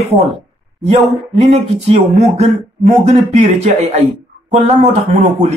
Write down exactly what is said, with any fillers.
xool yow li nekk ci yow moo gën moo gën a pire ci ay ay kon lan moo tax mënoo ko